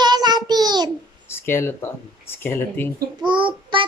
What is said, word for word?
Skeleton. Skeleton. Skeleton. Pupa